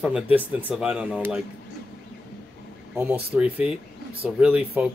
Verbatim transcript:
from a distance of, I don't know, like almost three feet. So really focus.